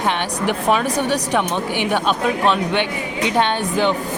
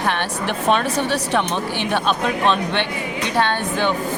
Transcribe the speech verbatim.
has the fondness of the stomach in the upper convex. It has the